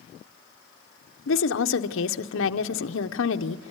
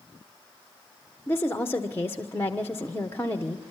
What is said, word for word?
This is also the case with the magnificent Heliconidae,